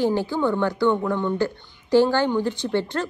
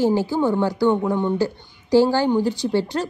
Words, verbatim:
எண்ணெய்க்கும் ஒரு மருத்துவ குணம் உண்டு. தேங்காய் முதிர்ச்சி பெற்று